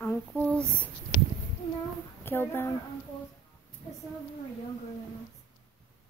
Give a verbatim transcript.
uncles no, killed them? Uncles, because some of them are younger than us.